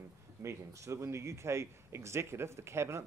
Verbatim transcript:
meetings, so that when the U K executive, the cabinet,